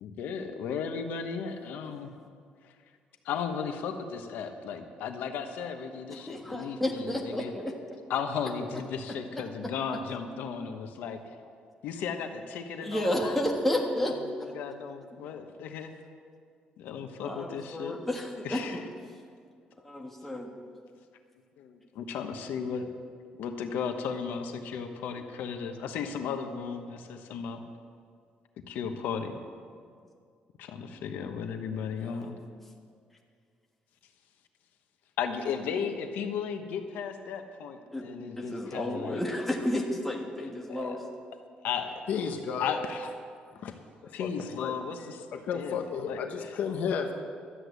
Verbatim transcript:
Good. Where everybody at? Um, I don't really fuck with this app. Like, I, like I said, Ricky, this shit creepy, nigga. I only did this shit because God jumped on and was like, you see, I got the ticket and all. Yeah. I got no what? I don't fuck with this shit. I understand. I'm trying to see what what the God talking about secure party creditors. I seen some other room that said something about secure party. I'm trying to figure out what everybody on. I, if they if people ain't get past that point, then it's just over with. It's like they just lost. I, peace, God. I, peace, Lord. What's the I couldn't fuck with it. Like, I just couldn't have it.